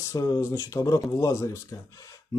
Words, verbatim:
значит, обратно в Лазаревское.